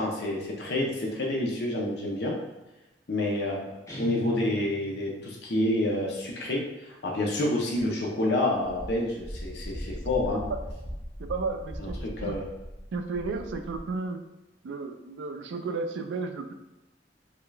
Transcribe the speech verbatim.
Enfin, c'est c'est très c'est très délicieux, j'aime j'aime bien. Mais euh, au niveau des, des- tout ce qui est euh, sucré, ah, bien sûr aussi le chocolat euh, belge, c'est c'est- c'est fort, hein. Ouais, c'est pas mal. Mais ce C'est qui, un truc. ce qui- euh, ce qui me fait rire, c'est que le plus, le, le- le chocolatier belge le plus